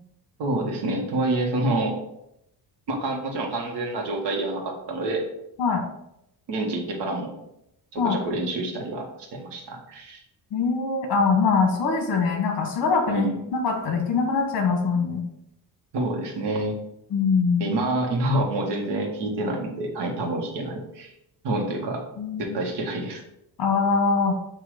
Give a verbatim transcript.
そうですね。とはいえ、その、まあ、かんもちろん完全な状態ではなかったので、は現地行ってからもちい。ょくちょくは練習したりはしてました。い。えー、あ、まあ、そうですよね。なんか、しばらくね、はい。なかったらいけなくなっちゃいますもんね。そうですね。うん。今、今はもう全然弾いてないので、はい、多分弾けない。多分というか、絶対弾けないです。ああ。